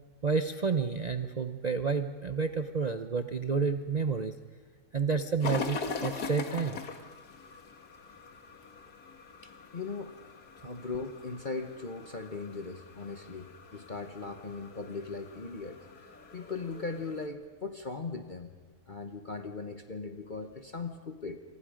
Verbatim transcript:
Why it's funny and for be- why better for us, but it loaded with memories, and that's the magic of second. You know, uh, bro, inside jokes are dangerous, honestly. You start laughing in public like idiots. People look at you like, what's wrong with them? And you can't even explain it because it sounds stupid.